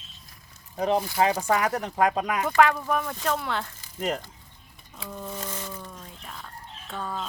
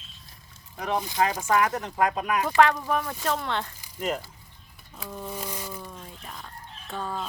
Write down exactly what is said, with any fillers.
รอมคลายภาษาเต้นคลายปัญหาป้าป้ามาจมอ่ะเนี่ยโอ้ยดอกก็